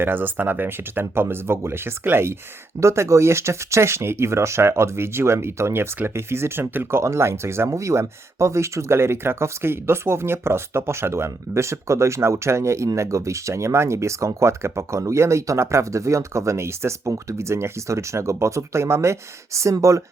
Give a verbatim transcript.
Teraz zastanawiam się, czy ten pomysł w ogóle się sklei. Do tego jeszcze wcześniej Ivrosze odwiedziłem i to nie w sklepie fizycznym, tylko online coś zamówiłem. Po wyjściu z Galerii Krakowskiej dosłownie prosto poszedłem. By szybko dojść na uczelnię, innego wyjścia nie ma, niebieską kładkę pokonujemy i to naprawdę wyjątkowe miejsce z punktu widzenia historycznego, bo co tutaj mamy? Symbol